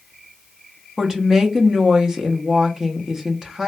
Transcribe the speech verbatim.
For to make a noise in walking is entirely